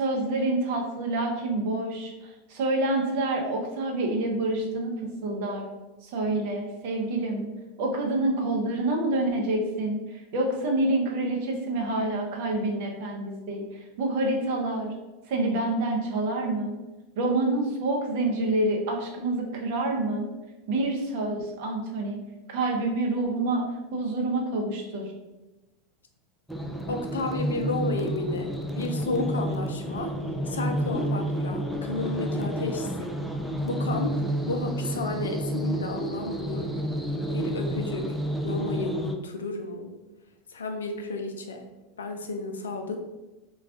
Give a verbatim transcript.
Sözlerin tatlı lakin boş. Söylentiler Octavia ile barıştığını fısıldar. Söyle, sevgilim, o kadının kollarına mı döneceksin? Yoksa Nil'in kraliçesi mi hala kalbinin efendisi? Bu haritalar seni benden çalar mı? Romanın soğuk zincirleri aşkımızı kırar mı? Bir söz, Anthony, kalbimi ruhuma, huzuruma kavuştur. Octavia bir Roma yemini, bir soğuk anlaşma, sert topraklara, kanındaki ateşsin. Bu kan, bu hapishane esminde anlattı. Bir öpücük Roma'yı unutturur mu? Sen bir kraliçe, ben senin sadık